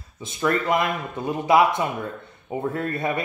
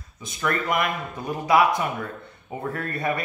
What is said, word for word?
The straight line with the little dots under it. Over here you have